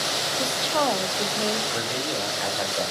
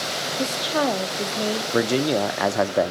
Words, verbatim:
His child is named Virginia, as has Ben.